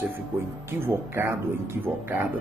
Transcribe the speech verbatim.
você ficou equivocado ou equivocada